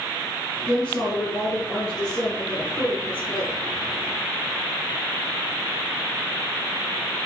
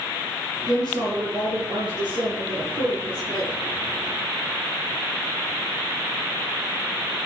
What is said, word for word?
James Saw regarded Arm's descent as a "hurry" mistake.